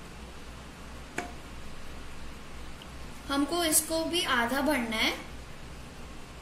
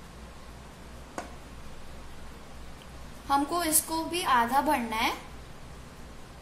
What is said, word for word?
हमको इसको भी आधा भरना है।